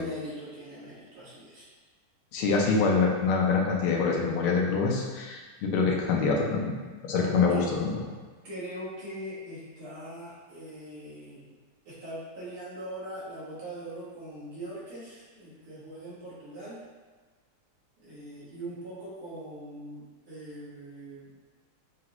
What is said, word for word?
Si así igual una, una gran cantidad de goles y memorias de clubes, yo creo que es candidato también. Acerca a gusto también. creo que está, eh, está peleando ahora la Bota de Oro con Gyökeres, el que juega en Portugal, eh, y un poco con eh,